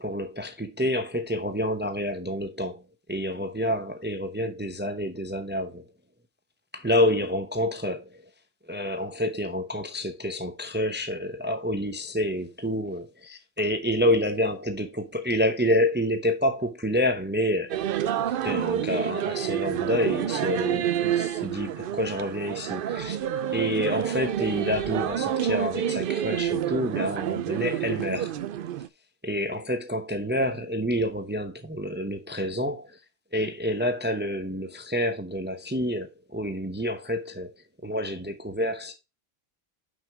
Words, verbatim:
pour le percuter, en fait, il revient en arrière dans le temps. Et il revient, il revient des années et des années avant. Là où il rencontre, euh, en fait, il rencontre, c'était son crush euh, au lycée et tout. euh, Et, et là où il avait un peu de pop- il, a- il, a- il n'était pas populaire, mais euh, c'était un gars assez lambda et il se, il se dit pourquoi je reviens ici. Et en fait, il arrive à sortir avec sa crush et tout, mais à un moment donné, elle meurt. Et en fait, quand elle meurt, lui, il revient dans le, le présent. Et, et là, t'as le, le frère de la fille où il lui dit, en fait, euh, moi, j'ai découvert